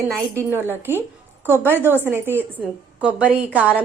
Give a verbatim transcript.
night డిన్నర్లోకి కొబ్బరి దోశనైతే కొబ్బరి కారం